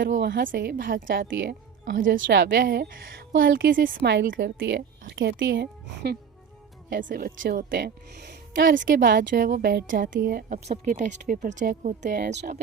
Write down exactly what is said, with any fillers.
वो वहाँ से भाग जाती है और जो श्राव्या है वो हल्की सी स्माइल करती है और कहती है ऐसे बच्चे होते हैं। और इसके बाद जो है वो बैठ जाती है। अब सबके टेस्ट पेपर चेक होते हैं। श्राव्या